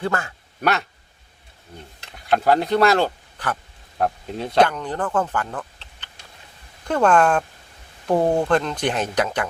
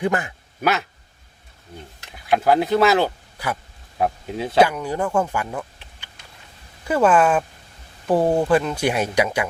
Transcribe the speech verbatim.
คือมามาขันฝันนี่คือมาโลดครับครับเป็นจังอยู่เนาะความฝันเนาะคือว่าปูเพิ่นสิให้จัง